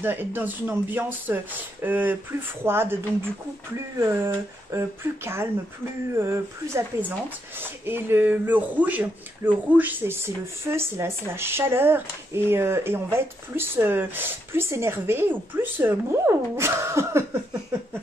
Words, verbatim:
être dans une ambiance euh, plus froide, donc du coup plus, euh, euh, plus calme, plus, euh, plus apaisante. Et le, le rouge, le rouge c'est le feu, c'est la, la chaleur, et, euh, et on va être plus, euh, plus énervé ou plus... Euh,